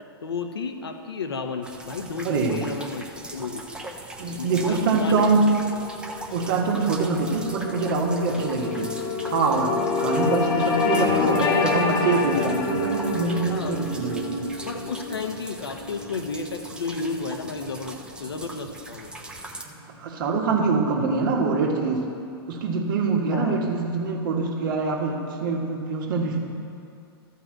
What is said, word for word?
तो वो थी आपकी रावण भाई दो लिखता टॉम उसका तो छोटे छोटे बट मुझे रावण भी अच्छी लगी। हाँ बट उस टाइम की काफ़ी उसमें वी एफ एक्स जो यूज हुआ है ना भाई जबरदस्त जबरदस्त। शाहरुख खान की वो कंपनी है ना वो रेड चिलीज, उसकी जितनी भी मूवी है ना रेड चिलीज जितने प्रोड्यूस किया है या फिर जिसमें उसने भी